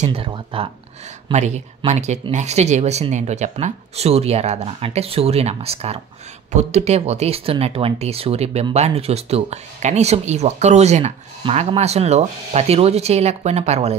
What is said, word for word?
వచ్చిన తర్వాత మరి మనకి నెక్స్ట్ చేయవలసింది ఏంటో చెప్పనా, సూర్యారాధన అంటే సూర్య నమస్కారం. పొద్దుటే ఉదయిస్తున్నటువంటి సూర్యబింబాన్ని చూస్తూ కనీసం ఈ ఒక్కరోజైనా, మాఘమాసంలో ప్రతిరోజు చేయలేకపోయినా పర్వాలేదు,